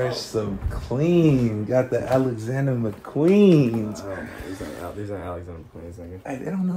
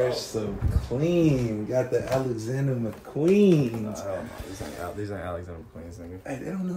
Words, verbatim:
They're so clean. Got the Alexander McQueen. Oh, these ain't, these ain't Alexander McQueen's, nigga. Hey, they don't know.